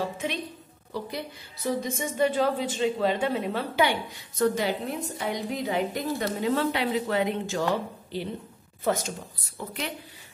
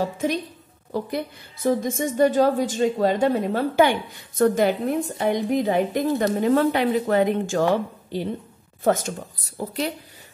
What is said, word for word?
job three. Okay, so this is the job which require the minimum time. So that means I'll be writing the minimum time requiring job in first box. Okay,